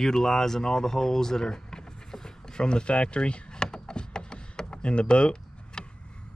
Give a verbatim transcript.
utilizing all the holes that are from the factory in the boat.